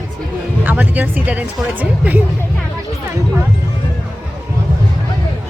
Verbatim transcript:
আমাদের জন্য seat arrange করেছে।